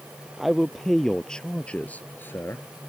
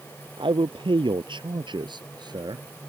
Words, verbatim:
I will pay your charges, sir.